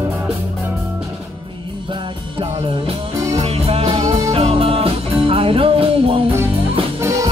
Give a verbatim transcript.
Greenback dollar, greenback dollar. I don't want